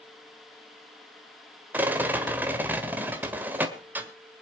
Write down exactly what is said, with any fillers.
(no speech)